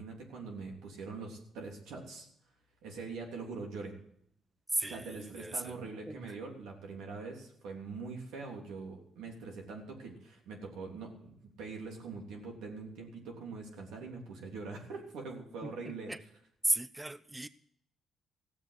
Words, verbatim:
Imagínate cuando me pusieron los tres chats. Ese día, te lo juro, lloré. O sea, del Sí, estrés debe tan ser. horrible que me dio la primera vez fue muy feo. Yo me estresé tanto que me tocó no pedirles como un tiempo, denme un tiempito como descansar y me puse a llorar. Fue, fue horrible. Sí, claro. Y